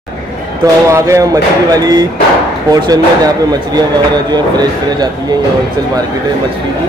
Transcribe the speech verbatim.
तो हम आ गए हम मछली वाली पोर्शन में, जहाँ पे मछलियाँ वगैरह जो है फ्रेश फ्रेश आती हैं। ये होलसेल मार्केट है मछली की।